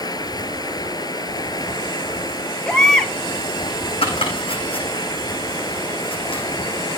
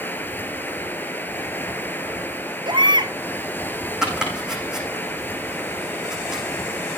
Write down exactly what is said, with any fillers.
(no speech)